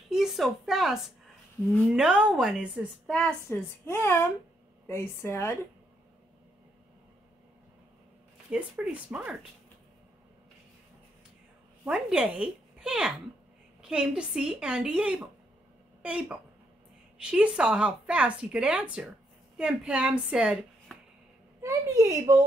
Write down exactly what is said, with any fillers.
He's so fast. No one is as fast as him, they said. He's pretty smart. One day, Pam came to see Andy Abel. Abel. She saw how fast he could answer. Then Pam said, Andy Abel,